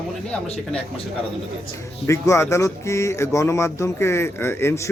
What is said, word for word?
আমলে নিয়ে আমরা সেখানে এক মাসের কারাদণ্ড দিয়েছি। বিজ্ঞ আদালত কি গণমাধ্যমকে